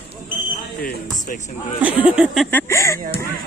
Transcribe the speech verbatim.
inspection